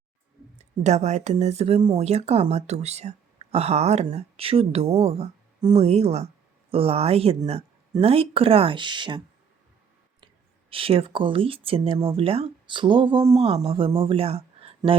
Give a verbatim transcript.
Давайте назвемо, яка матуся. Гарна, чудова, мила, лагідна, найкраща. Ще в колисці немовля слово «мама» вимовля.